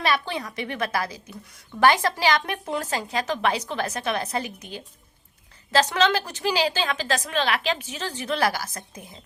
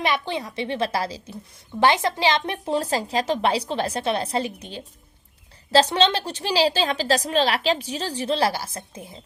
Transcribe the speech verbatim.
मैं आपको यहाँ पे भी बता देती हूँ। बाईस अपने आप में पूर्ण संख्या, तो बाईस को वैसा का वैसा लिख दिए। दशमलव में कुछ भी नहीं है तो यहाँ पे दशमलव लगा के आप जीरो जीरो लगा सकते हैं।